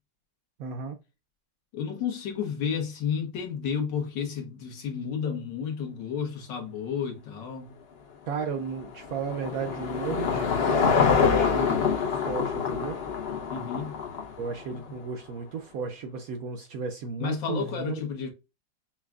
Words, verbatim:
Aham. Eu não consigo ver assim, entender o porquê se, se muda muito o gosto, o sabor e tal. Cara, eu não, te falar a verdade, hoje eu achei ele muito forte, entendeu? Uhum. Eu achei ele com um gosto muito forte, tipo assim, como se tivesse Mas muito falou qual era o vinho. tipo de.